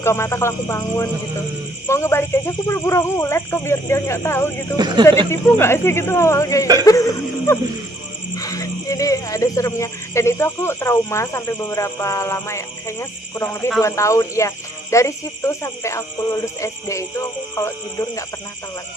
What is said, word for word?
buka mata kalau aku bangun gitu. Mau ngebalik aja aku pura-pura ngulet kok biar dia nggak tahu gitu. Bisa ditipu nggak sih gitu hal kayak gitu. Jadi ada seremnya. Dan itu aku trauma sampai beberapa lama ya, kayaknya kurang lebih dua tahun ya. Dari situ sampai aku lulus S D itu aku kalau tidur nggak pernah telan.